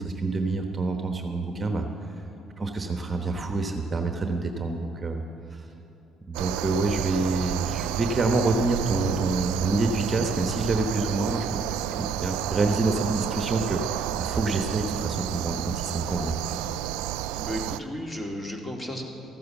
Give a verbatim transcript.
serait-ce qu'une demi-heure de temps en temps sur mon bouquin, bah, je pense que ça me ferait un bien fou et ça me permettrait de me détendre. Donc, euh, donc euh, ouais, je vais, je vais clairement retenir ton, ton, ton idée efficace, même si je l'avais plus ou moins. Je vais réaliser dans cette discussion qu'il faut que j'essaye de toute façon pour me rendre compte si ça me convient. Bah écoute, oui, je- j'ai confiance